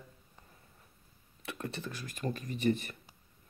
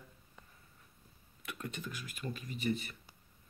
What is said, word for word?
Czekajcie, tak żebyście mogli widzieć.